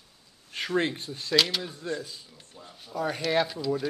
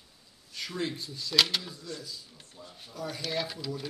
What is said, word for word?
shrinks the same as this, or half of what it